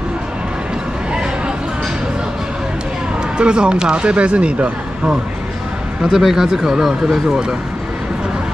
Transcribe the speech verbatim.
这个是红茶，这杯是你的，嗯，那这杯应该是可乐，这杯是我的。